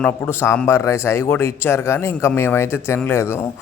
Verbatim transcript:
ఉన్నప్పుడు సాంబార్ రైస్ అవి కూడా ఇచ్చారు కానీ ఇంకా మేమైతే తినలేదు.